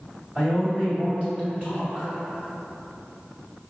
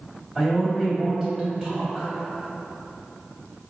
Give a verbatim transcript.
I only wanted to talk.